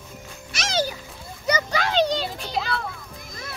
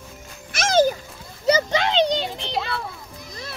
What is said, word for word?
Hey, you're burying me.